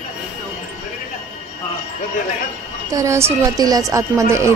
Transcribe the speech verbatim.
तर सुरुवातीलाच आतमध्ये